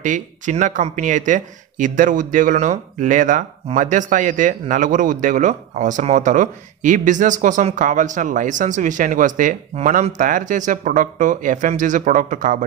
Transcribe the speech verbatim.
చిన్న కంపెనీ అయితే ఇద్దరు ఉద్యోగులను లేదా మధ్యస్థాయి అయితే నలుగురు ఉద్యోగులు అవసరమవుతారు. ఈ బిజినెస్ కోసం కావాల్సిన లైసెన్స్ విషయానికి వస్తే మనం తయారు చేసే ప్రొడక్ట్ ఎఫ్ఎంసీజీ ప్రొడక్ట్ కాబట్టి